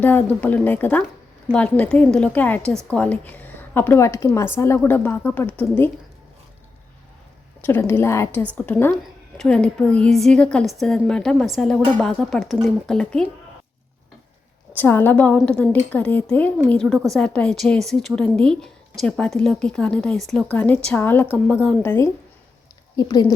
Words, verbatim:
దుంపలు ఉన్నాయి కదా, వాటిని అయితే ఇందులోకి యాడ్ చేసుకోవాలి. అప్పుడు వాటికి మసాలా కూడా బాగా పడుతుంది. చూడండి ఇలా యాడ్ చేసుకుంటున్నా. చూడండి ఇప్పుడు ఈజీగా కలుస్తుంది అనమాట. మసాలా కూడా బాగా పడుతుంది ముక్కలకి. చాలా బాగుంటుందండి కర్రీ అయితే. మీరు కూడా ఒకసారి ట్రై చేసి చూడండి. చపాతీలోకి కానీ రైస్లో కానీ చాలా కమ్మగా ఉంటుంది. ఇప్పుడు ఇందులో